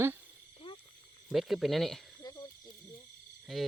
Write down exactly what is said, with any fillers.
เบ็ดคือเป็นอันนี้